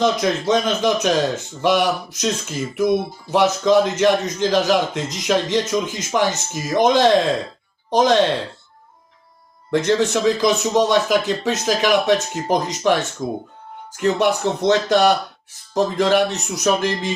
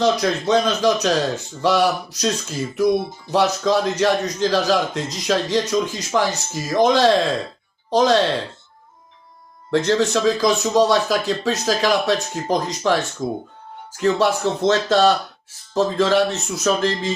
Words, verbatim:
noches, buenas noches wam wszystkim. Tu wasz kochany dziaduś nie na żarty. Dzisiaj wieczór hiszpański. Ole! Ole! Będziemy sobie konsumować takie pyszne kanapeczki po hiszpańsku. Z kiełbaską fueta, z pomidorami suszonymi.